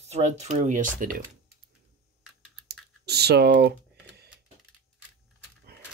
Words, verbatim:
thread through he has to do. So